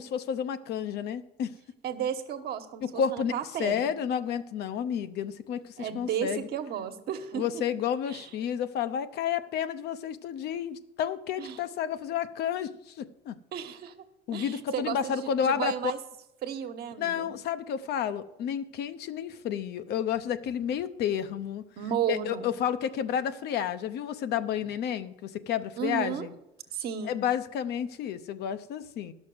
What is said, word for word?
se fosse fazer uma canja, né? É desse que eu gosto, como E o se fosse corpo... Ne... arrancar a pele. Sério? Eu não aguento não, amiga. Eu não sei como é que vocês É desse conseguem. que eu gosto. Você é igual meus filhos. Eu falo, vai cair a perna de vocês tudinho. De tão quente que tá essa água. Fazer uma canja. O vidro fica Você todo gosta embaçado de, quando eu de abro a banho porta. mais frio, né, amiga? Não, sabe o que eu falo? Nem quente, nem frio. Eu gosto daquele meio termo. É, Eu, eu Morno. falo que é quebrada a friagem. Já viu você dar banho em neném? Que você quebra a friagem? Uhum. É Sim. basicamente isso. Eu gosto assim.